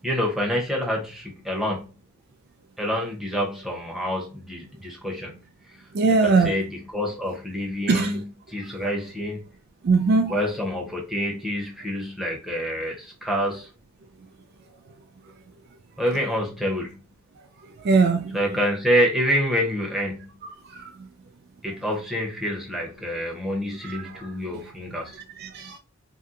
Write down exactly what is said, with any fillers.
You know, financial hardship alone alone deserves some house di- discussion. You can Yeah. say the cost of living keeps rising, Mm-hmm. while some opportunities feels like uh, scarce or even unstable. Yeah. So I can say even when you earn, it often feels like uh, money slips through your fingers.